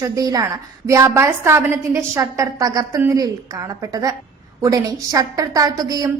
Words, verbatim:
ശ്രദ്ധയിലാണ് വ്യാപാര സ്ഥാപനത്തിന്റെ ഷട്ടർ തകർത്ത നിലയിൽ കാണപ്പെട്ടത്. ഉടനെ ഷട്ടർ താഴ്ത്തുകയും